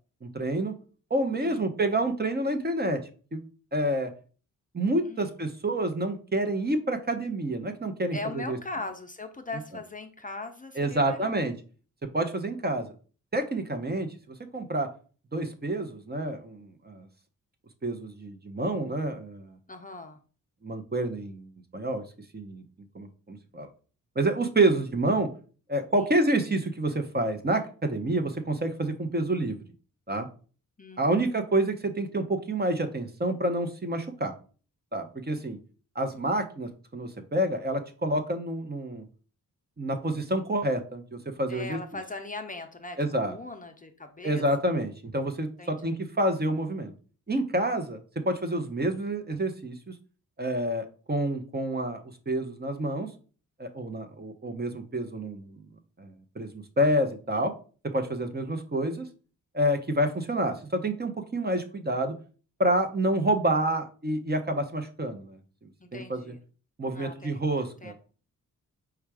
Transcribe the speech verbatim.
um treino, ou mesmo pegar um treino na internet. E, eh, muitas Uhum. pessoas não querem ir pra academia, não é que não querem É o fazer meu exercício. caso, se eu pudesse Então fazer em casa seria melhor. exatamente, você pode fazer em casa. Tecnicamente, se você comprar dois pesos, né, um as os pesos de de mão, né, eh, Aham. mancuerna em espanhol, esqueci como como se fala. Mas é os pesos de mão, eh, qualquer Sim. exercício que você faz na academia, você consegue fazer com peso livre, tá. A Uhum. única coisa é que você tem que ter um pouquinho mais de atenção pra não se machucar, tá. Porque, assim, as máquinas, quando você pega, ela te coloca num num na posição correta de você fazer o É, ela faz exercício. o alinhamento, né, de Exato. coluna, de cabeça. Exatamente. Então você só tem Entendi. que fazer o movimento. Em casa, você pode fazer os mesmos e exercícios, eh, com com a os pesos nas mãos, eh, ou na ou ou mesmo peso no eh, preso nos pés e tal. Você pode fazer as mesmas coisas, eh, que vai funcionar. Você só tem que ter um pouquinho mais de cuidado pra não roubar e e acabar se machucando, né. Você tem que fazer Entendi. Não, movimento de tem tem que rosca. ter